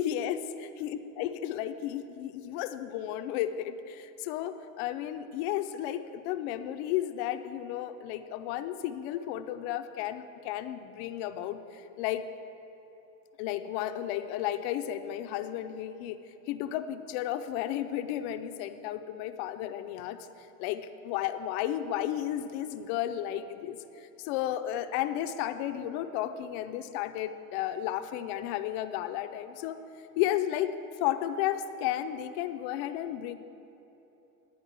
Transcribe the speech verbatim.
Yes, he, like like he, he he was born with it. So I mean, yes, like the memories that you know, like a one single photograph can can bring about, like like one like like I said, my husband, he he he took a picture of where I met him and he sent out to my father and he asked, like, why why why is this girl like this? So uh, and they started, you know, talking, and they started uh, laughing and having a gala time. So yes, like photographs can, they can go ahead and bring